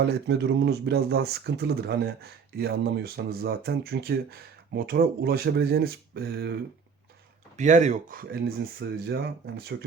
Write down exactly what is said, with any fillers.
etme durumunuz biraz daha sıkıntılıdır. Hani iyi anlamıyorsanız zaten. Çünkü motora ulaşabileceğiniz e, bir yer yok elinizin sığacağı. Yani sökü